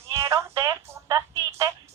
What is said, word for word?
compañeros de Fundacite